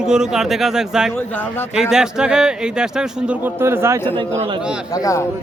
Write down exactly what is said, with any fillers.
গরুক আর দেখা যাক যাক এই দেশটাকে এই দেশটাকে সুন্দর করতে হলে যা ইচ্ছা তাই করা লাগবে।